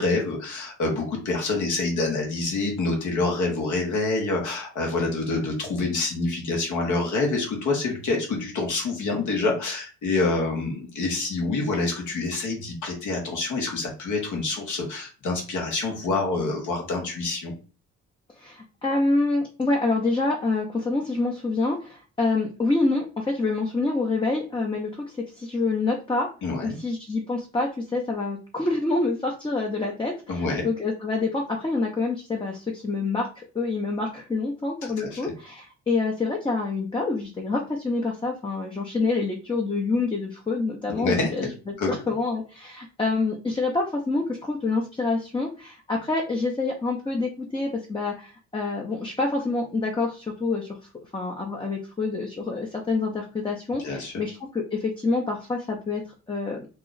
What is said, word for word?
rêves, heu, beaucoup de personnes essayent d'analyser, de noter leurs rêves au réveil, heu heu, voilà, de de de trouver une signification à leurs rêves. Est-ce que toi, c'est le cas? Est-ce que tu t'en souviens déjà? Et hem et si oui, voilà, est-ce que tu essayes d'y prêter attention? Est-ce que ça peut être une source d'inspiration, voire, heu, voire d'intuition? Hem, ouais, alors déjà, heu, concernant si je m'en souviens, hem, oui et non. En fait, je vais m'en souvenir au réveil, heu, mais le truc, c'est que si je le note pas ou Ouais, si j'y pense pas, tu sais, ça va complètement me sortir, heu, de la tête. ouais, Donc, heu, ça va dépendre. Après, il y en a quand même, tu sais, bah, ceux qui me marquent, eux, ils me marquent longtemps pour le tout à coup. fait. Et heu, c'est vrai qu'il y a une période où j'étais grave passionnée par ça. Enfin, j'enchaînais les lectures de Jung et de Freud notamment, donc Ouais, heu, je faisais OK. vraiment, heu Hem, je dirais pas forcément que je trouve de l'inspiration. Après, j'essaye un peu d'écouter parce que, bah, heu, bon, je suis pas forcément d'accord surtout, heu, sur F enfin, av avec Freud, heu, sur, heu, certaines interprétations, Bien sûr. mais je trouve qu'effectivement, parfois, ça peut être, heu